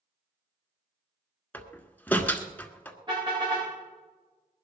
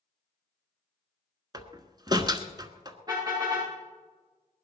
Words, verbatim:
(no speech)